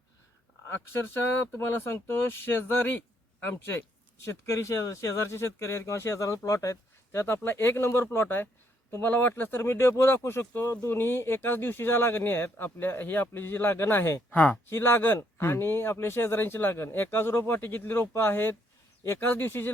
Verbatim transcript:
अक्षरशः तुम्हाला सांगतो, शेजारी आमचे शेतकरी शे शेजारचे शेतकरी आहेत किंवा शेजारचा प्लॉट आहेत, त्यात आपला एक नंबर प्लॉट आहे. तुम्हाला वाटलं तर मी डेपो दाखवू शकतो. दोन्ही एकाच दिवशीच्या लागणी आहेत. आपल्या ही आपली जी लागण आहे ही लागण आणि आपल्या शेजाऱ्यांची लागण एकाच रोपवाटिकेतली रोपं आहेत, एकाच दिवशीची